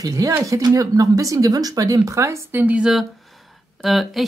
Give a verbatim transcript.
viel her. Ich hätte mir noch ein bisschen gewünscht bei dem Preis, den diese äh,